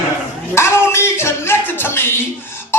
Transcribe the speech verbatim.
I don't need connected to me.